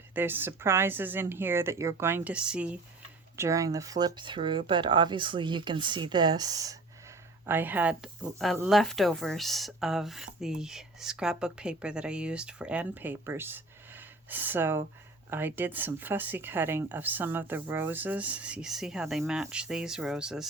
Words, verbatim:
There's surprises in here that you're going to see during the flip through, but obviously you can see this. I had uh, leftovers of the scrapbook paper that I used for end papers. So I did some fussy cutting of some of the roses. You see how they match these roses.